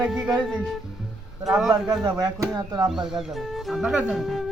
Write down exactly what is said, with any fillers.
কি করেছিস? তোর আব্বার কাছে যাবো এখনই, আর তোর আব্বার কাছে যাবো। আব্বার কাছে যাবো?